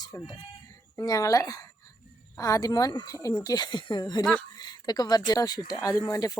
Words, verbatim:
ഉണ്ട്. ഞങ്ങൾ ആദിമോൻ എനിക്ക് ഒരു ഇതൊക്കെ പറിച്ചിട്ട് ആദിമോൻ്റെ